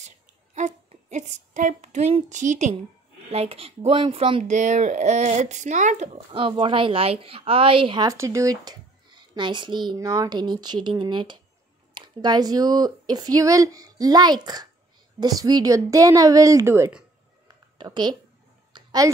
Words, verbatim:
it's type doing cheating, like going from there. Uh, it's not uh, what I like. I have to do it nicely, not any cheating in it. Guys, you if you will like this video, then I will do it. Okay, I'll